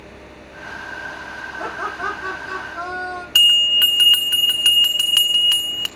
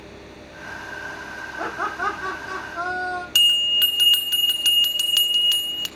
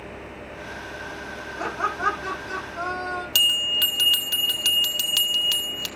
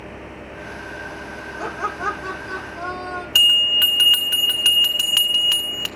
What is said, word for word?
(no speech)